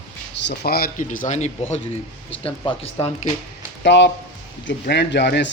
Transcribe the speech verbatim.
sapphire की designing बहुत unique, इस टाइम पाकिस्तान के टॉप जो ब्रांड जा रहे हैं